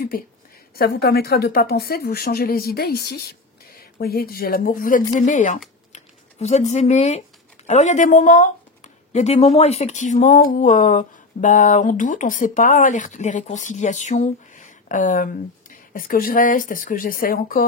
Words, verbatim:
Ça vous permettra de ne pas penser, de vous changer les idées ici. Vous voyez, j'ai l'amour. Vous êtes aimés, hein. Vous êtes aimés. Alors, il y a des moments, il y a des moments, effectivement, où euh, bah, on doute, on ne sait pas, les, les réconciliations. Euh, Est-ce que je reste? Est-ce que j'essaye encore?